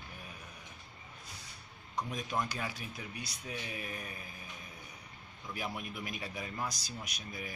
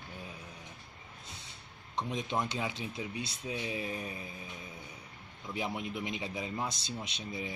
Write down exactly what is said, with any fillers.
Eh, come ho detto anche in altre interviste, proviamo ogni domenica a dare il massimo, a scendere